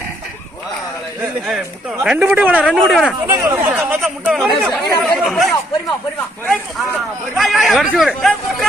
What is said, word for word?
ரெண்டு முட்டை வேணா ரெண்டு முட்டை வேணா முட்டை வேணா